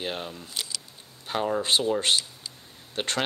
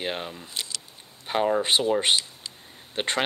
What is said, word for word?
um, power source, the trans